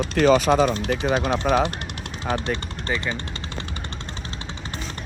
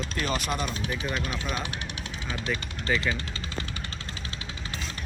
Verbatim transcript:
সত্যি অসাধারণ, দেখতে থাকুন আপনারা আর দেখেন।